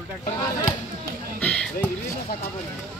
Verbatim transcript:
Protect.